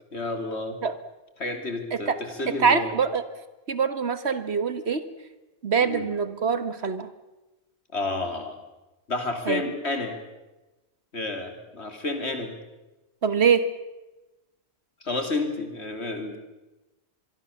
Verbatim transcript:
يا الله! الحاجات دي بت أنت بتغسلني أنت من عارف جوّه. بر في برضه مثل بيقول إيه، باب إمم. النجار مخلّع. آه، ده تخيّل. حرفيًا أنا. ياه! ده حرفيًا أنا. طب ليه؟ خلاص أنتِ.